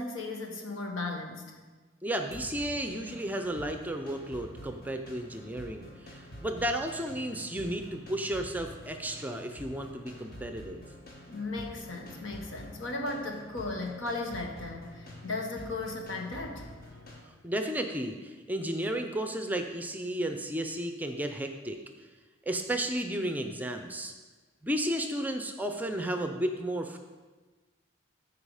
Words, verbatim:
says it's more balanced. Yeah, B C A usually has a lighter workload compared to engineering, but that also means you need to push yourself extra if you want to be competitive. Makes sense, makes sense. What about the co like college life then? Does the course affect that? Definitely, engineering courses like E C E and C S E can get hectic, especially during exams. B C A students often have a bit more